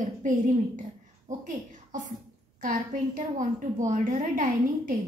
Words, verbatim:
perimeter. Okay, a carpenter want to border a dining table.